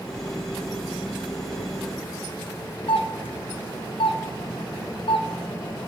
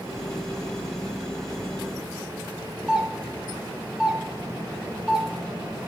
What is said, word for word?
(no speech)